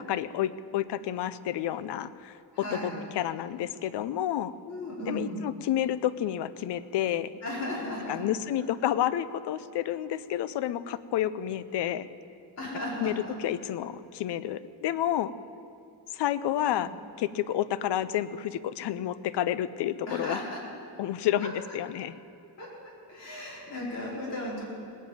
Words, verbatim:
ばかり追い追いかけ回してるような男キャラなんですけども、でもいつも決める時には決めて、なんか盗みとか悪いことをしてるんですけど、それもかっこよく見えて、なんか決める時はいつも決める。でも、最後は結局お宝は全部藤子ちゃんに持ってかれるっていうところが面白いんですよね。なんか普段ちょっ